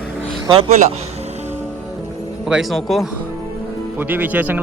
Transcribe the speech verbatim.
കുഴപ്പമില്ല. അപ്പോൾ ഗൈസ് നോക്കൂ, പുതിയ വിശേഷങ്ങൾ